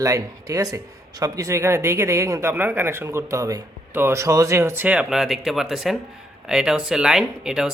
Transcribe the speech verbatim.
Line, ঠিক আছে। সব কিছু এখানে দেখে দেখে কিন্তু আপনার কানেকশন করতে হবে। তো সহজে হচ্ছে আপনারা দেখতে পারতেছেন, এটা হচ্ছে লাইন, এটা